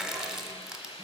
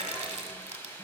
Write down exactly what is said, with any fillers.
(no speech)